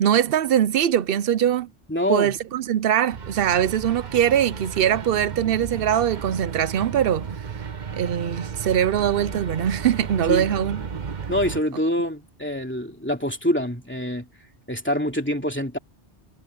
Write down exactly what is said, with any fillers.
No es tan sencillo, pienso yo, No, poderse concentrar. O sea, a veces uno quiere y quisiera poder tener ese grado de concentración, pero el cerebro da vueltas, ¿verdad? No lo sí. deja uno. No, y sobre todo el- la postura, eh, estar mucho tiempo sentado